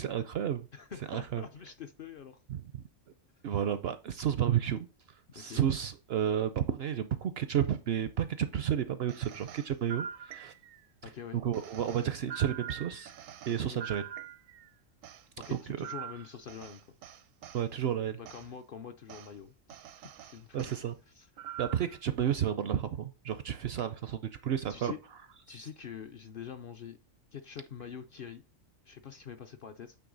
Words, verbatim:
C'est incroyable. C'est incroyable. Je vais tester alors. Et voilà, bah, sauce barbecue. Ok. Sauce, euh, bah pareil, j'aime beaucoup ketchup, mais pas ketchup tout seul et pas mayo tout seul, genre ketchup mayo. Ok, ouais. Donc on va, on va, on va dire que c'est une seule et même sauce, et sauce algérienne. Ok, Donc, tu- euh, toujours la même sauce algérienne quoi. ouais, toujours la haine. Bah comme moi, comme moi toujours mayo. C'est une Ouais, c'est ça. Mais après, ketchup mayo, c'est vraiment de la frappe, hein. Genre, tu fais ça avec un sandwich poulet, c'est Tu incroyable. sais, tu sais que j'ai déjà mangé ketchup mayo kiri. Je sais pas ce qui m'est passé par la tête.